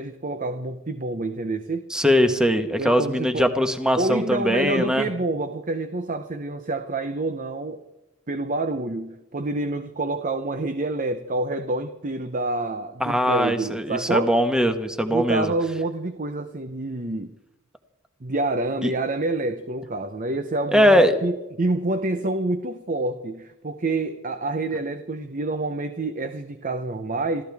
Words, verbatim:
de colocar um monte de bomba, entendeu? Sei, sei. Aquelas Então, minas de tipo, ou aproximação então melhor também, do que né? bomba, porque a gente não sabe se eles vão ser atraídos ou não pelo barulho. Poderia meio que colocar uma rede elétrica ao redor inteiro da, do Ah, isso, prédio, isso é sacou? bom mesmo, isso é bom Botava mesmo. um monte de coisa assim de, de arame, E, arame elétrico no caso, né? Ia ser algo mais é, e, e com uma tensão muito forte, porque a, a rede elétrica hoje em dia, normalmente, essas de casas normais,